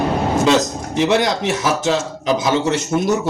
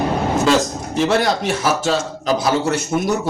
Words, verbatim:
ব্যাস, এবারে আপনি হাতটা ভালো করে সুন্দর